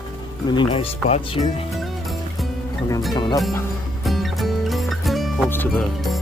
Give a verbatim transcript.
Many nice spots here. We're going to be coming up close to the